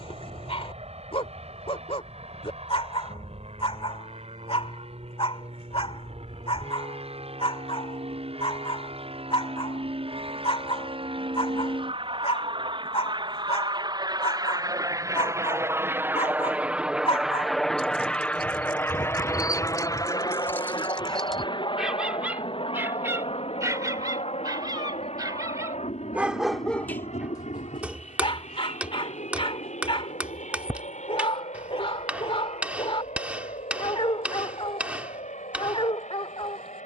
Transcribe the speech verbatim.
(no speech)